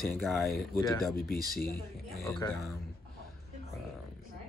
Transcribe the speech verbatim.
guy with yeah. the W B C, and okay. um, um,